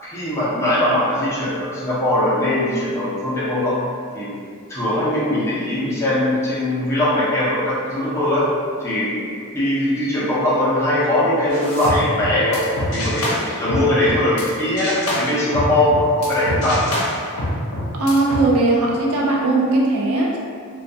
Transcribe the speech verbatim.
khi mà bạn bắt đầu di chuyển ở Singapore rồi nên di chuyển bằng phương tiện công cộng thì thường ấy, mình mình để ý mình xem trên vlog này kia của các YouTuber ấy, thì đi di chuyển công cộng hay có những cái loại vé rồi mua cái đấy rồi ý nhé ở bên Singapore có cái đấy không ta? Ờ, thường thì họ sẽ cho bạn mua một cái thẻ